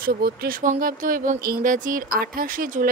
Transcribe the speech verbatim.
বত্রিশ বঙ্গাব্দ এবং ইংরাজির আঠাশে জুলাই